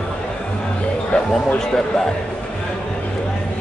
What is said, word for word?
Got one more step back.